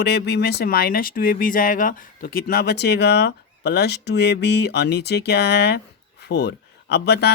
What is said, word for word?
Four A B में से minus two A B जाएगा तो कितना बचेगा, प्लस टू ए बी, और नीचे क्या है फोर। अब बताना